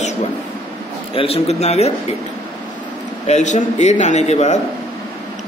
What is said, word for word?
One, LCM कितना आ गया eight. LCM eight आने के बाद